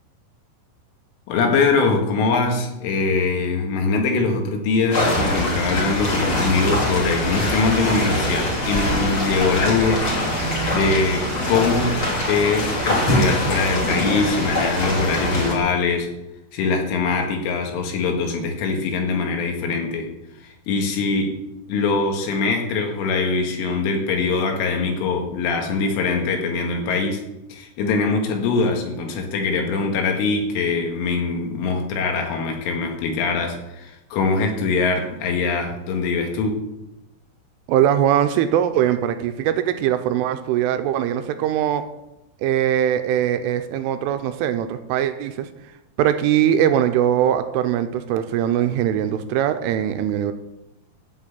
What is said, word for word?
Hola Pedro, ¿cómo vas? Eh, imagínate que los otros días me encontraba hablando con unos amigos sobre unos temas de la universidad y nos llegó la duda de cómo es estudiar fuera del país, si manejan los horarios iguales, si las temáticas o si los docentes califican de manera diferente y si los semestres o la división del periodo académico la hacen diferente dependiendo del país. Yo tenía muchas dudas, entonces te quería preguntar a ti que me mostraras o me- que me explicaras cómo es estudiar allá donde vives tú. Hola Juan, sí, todo bien por aquí. Fíjate que aquí la forma de estudiar, bueno, yo no sé cómo eh, eh, es en otros, no sé, en otros países, pero aquí, eh, bueno, yo actualmente estoy estudiando ingeniería industrial en, en mi universidad.